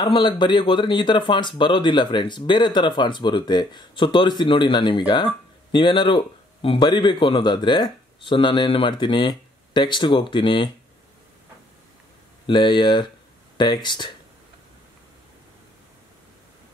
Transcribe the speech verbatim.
Normal ಆಗಿ ಬರೆಯಕ್ಕೆ ಹೋದ್ರೆ ಈ ತರ ಫಾಂಟ್ಸ್ ಬರೋದಿಲ್ಲ ಫ್ರೆಂಡ್ಸ್, ಬೇರೆ ತರ ಫಾಂಟ್ಸ್ ಬರುತ್ತೆ. ಸೊ ತೋರಿಸ್ತೀನಿ ನೋಡಿ ನಾನು ನಿಮಗ. ನೀವೇನಾದ್ರು ಬರಿಬೇಕು ಅನ್ನೋದಾದ್ರೆ ಸೊ ನಾನೇನು ಮಾಡ್ತೀನಿ, ಟೆಕ್ಸ್ಟ್ಗೆ ಹೋಗ್ತೀನಿ, ಲೇಯರ್ ಟೆಕ್ಸ್ಟ್,